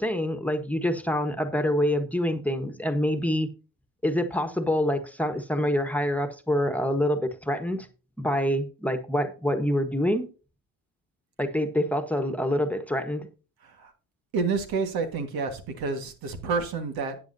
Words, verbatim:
saying, like, you just found a better way of doing things. And maybe, is it possible, like, some, some of your higher ups were a little bit threatened by, like, what, what you were doing? Like, they, they felt a, a little bit threatened? In this case, I think yes, because this person that